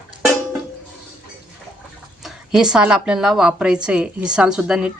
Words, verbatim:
हे साल आपल्याला वापरायचं आहे. ही साल सुद्धा नीट